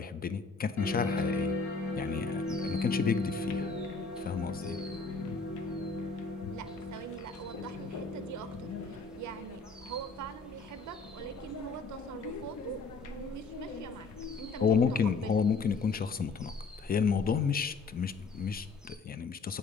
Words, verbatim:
بيحبني، كانت مشاعر حقيقية، يعني ما كانش بيكدب فيها، فاهمة قصدي إيه؟ لأ ثواني، لأ وضّح لي الحتّة دي أكتر، يعني هو فعلًا بيحبك ولكن هو تصرفاته مش ماشية معاك، أنت هو مش ممكن هو متقبّلها. ممكن يكون شخص متناقض، هي الموضوع مش ت مش مش ت يعني مش تص